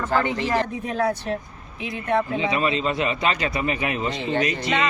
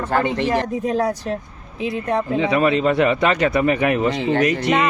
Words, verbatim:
સારું થઈ જાય દીધેલા છે એ રીતે આપણે તમારી પાસે હતા કે તમે કઈ વસ્તુ વેચી